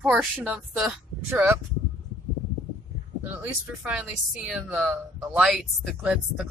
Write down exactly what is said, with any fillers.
portion of the trip. But at least we're finally seeing the, the lights, the glitz, the